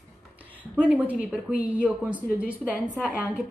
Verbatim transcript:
Uno dei motivi per cui io consiglio giurisprudenza è anche